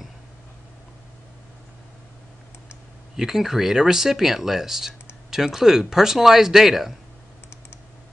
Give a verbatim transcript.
You can create a recipient list to include personalized data.